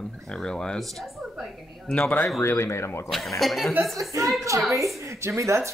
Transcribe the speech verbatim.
I realized. He does look like an alien. No, but I really made him look like an alien. That's just Jimmy, Jimmy, that's